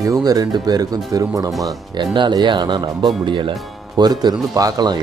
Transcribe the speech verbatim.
இவங்க ரெண்டு பேருக்கும் திருமணமா? என்னாலேயே ஆனா நம்ப முடியல. பொறுத்திருந்து பார்க்கலாம்.